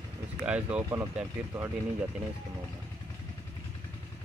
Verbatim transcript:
इसके eyes open होते हैं फिर तो हड्डी नहीं जाती ना इसके मुंह में।